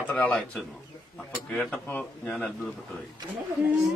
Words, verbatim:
ഒരാളയച്ചിരുന്നു. അപ്പൊ കേട്ടപ്പോ ഞാൻ അത്ഭുതപ്പെട്ടു പോയി.